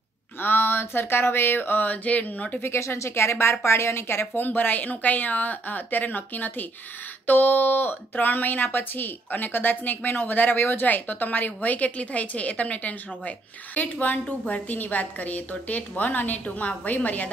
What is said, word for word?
સરકાર હવે જે નોટિફિકેશન છે ક્યારે બહાર પાડે અને ક્યારે ફોર્મ ભરાય એનું કંઈ અત્યારે નક્કી નથી. તો ત્રણ મહિના પછી અને કદાચ ને એક મહિનો વધારે વયો જાય તો તમારી વય કેટલી થાય છે એ તમને ટેન્શન હોય. ટેટ વન ટુ ભરતીની વાત કરીએ તો ટેટ વન અને ટુમાં વય મર્યાદા